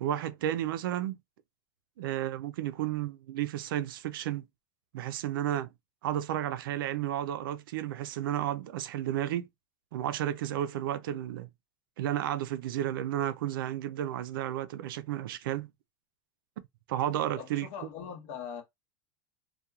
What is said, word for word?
وواحد تاني مثلا آه، ممكن يكون ليه في الساينس فيكشن، بحس ان انا اقعد اتفرج على خيال علمي واقعد اقراه كتير، بحس ان انا اقعد اسحل دماغي وما اقعدش اركز قوي في الوقت ال- اللي انا قاعده في الجزيره، لان انا هكون زهقان جدا وعايز اضيع الوقت باي شكل من الاشكال، فهقعد اقرا طب كتير. شوف يا عبد الله، انت